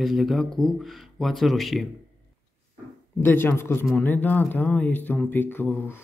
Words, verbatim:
lega cu oață roșie. Deci am scos moneda, da, este un pic